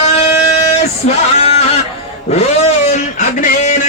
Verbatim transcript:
स्वाहा ओम अग्ने